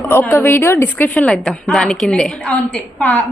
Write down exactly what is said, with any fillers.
ఒక video description లో ఇద్దాం దాని కిందే అంతే.